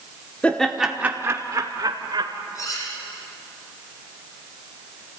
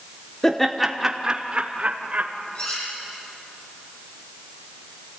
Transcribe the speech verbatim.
(no speech)